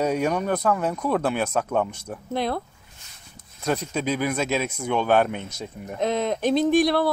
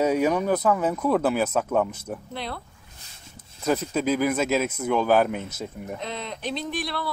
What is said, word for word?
Ee, yanılmıyorsam Vancouver'da mı yasaklanmıştı? Ne o? Trafikte birbirinize gereksiz yol vermeyin şeklinde. Ee, emin değilim ama